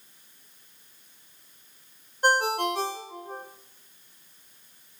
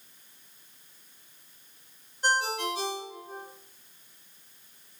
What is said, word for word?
(no speech)